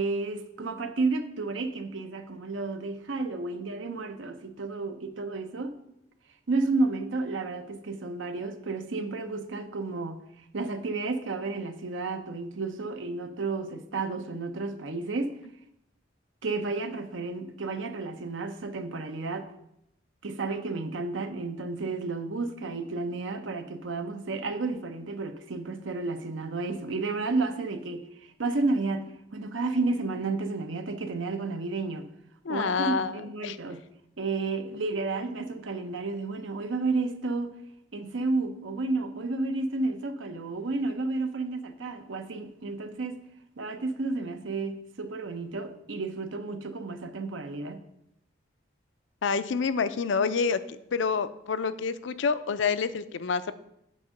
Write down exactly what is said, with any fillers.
Es como a partir de octubre que empieza como lo de Halloween, Día de Muertos y todo, y todo eso. No es un momento, la verdad es que son varios, pero siempre buscan como las actividades que va a haber en la ciudad o incluso en otros estados o en otros países que vayan, referen- que vayan relacionadas a esa temporalidad que sabe que me encantan, entonces los busca y planea para que podamos hacer algo diferente, pero que siempre esté relacionado a eso. Y de verdad lo hace de que va a ser Navidad. Bueno, cada fin de semana antes de Navidad hay que tener algo navideño. O antes de Ah, Muertos. Eh, literal, me hace un calendario de, bueno, hoy va a haber esto en C E U, o bueno, hoy va a haber esto en el Zócalo, o bueno, hoy va a haber ofrendas acá, o así. Entonces, la verdad es que eso se me hace súper bonito y disfruto mucho como esa temporalidad. ay, sí me imagino. Oye, ok, pero por lo que escucho, o sea, él es el que más